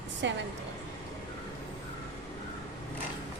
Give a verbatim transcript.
seventh one.